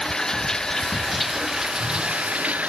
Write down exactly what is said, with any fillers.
(no speech)